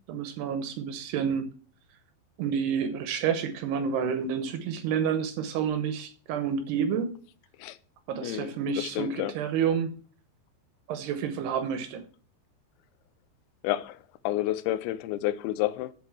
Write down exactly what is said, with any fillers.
Da müssen wir uns ein bisschen um die Recherche kümmern, weil in den südlichen Ländern ist eine Sauna nicht gang und gäbe. Aber das wäre Hm, für das mich so ein stimmt, ja. Kriterium, was ich auf jeden Fall haben möchte. Ja, also das wäre auf jeden Fall eine sehr coole Sache.